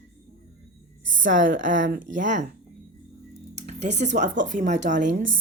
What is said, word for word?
So, um, yeah, this is what I've got for you, my darlings.